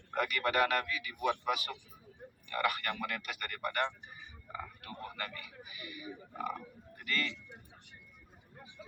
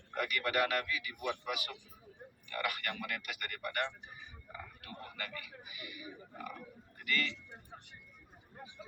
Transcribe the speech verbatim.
daripada Nabi dibuat basuh darah yang menetes daripada uh, tubuh Nabi. Uh, jadi